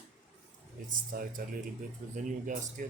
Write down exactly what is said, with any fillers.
Let's tight a little bit with the new gasket.